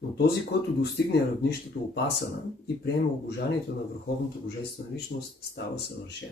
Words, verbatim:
Но този, който достигне равнището опасана и приеме обожанието на Върховната Божествена Личност, става съвършен.